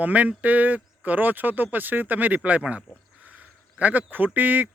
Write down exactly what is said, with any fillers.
comment કરો છો તો પછી તમે રિપ્લાય પણ આપો, કારણ કે ખોટી